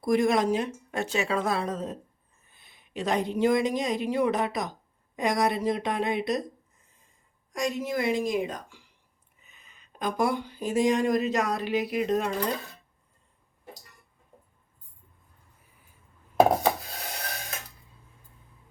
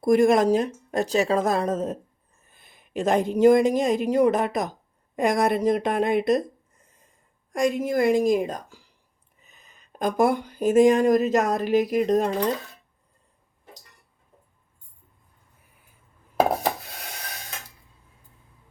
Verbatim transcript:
കുരു കളഞ്ഞ് വെച്ചേക്കണതാണിത്. ഇത് അരിഞ്ഞു വേണമെങ്കിൽ അരിഞ്ഞു ഇടാം കേട്ടോ. വേഗം അരഞ്ഞു കിട്ടാനായിട്ട് അരിഞ്ഞു വേണമെങ്കിൽ ഇടാം. അപ്പോൾ ഇത് ഞാനൊരു ജാറിലേക്ക് ഇടുകയാണ്.